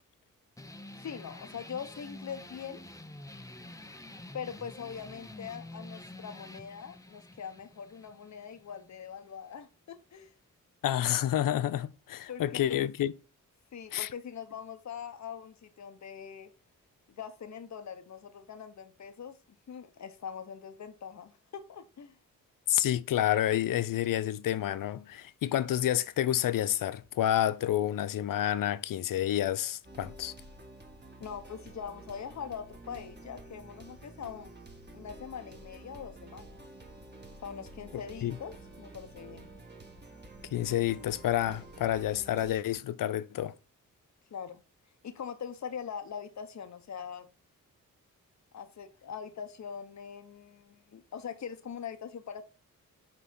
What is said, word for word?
Sí, no, o sea, yo sé inglés bien, pero pues obviamente a, a nuestra moneda nos queda mejor una moneda igual de devaluada. Ah, ok, Porque ok. sí, porque si nos vamos a, a un sitio donde gasten en dólares, nosotros ganando en pesos, ujú, estamos en desventaja. Sí, claro, ahí, ahí sí sería ese el tema, ¿no? ¿Y cuántos días te gustaría estar? ¿Cuatro, una semana, quince días? ¿Cuántos? No, pues si ya vamos a viajar a otro país, ya quedémonos aunque sea un- una semana y media o dos semanas. O sea, unos quince Ok. días, me parece bien. quince días para, para ya estar allá y disfrutar de todo. Claro. ¿Y cómo te gustaría la, la habitación? O sea, hacer habitación en... O sea, ¿quieres como una habitación para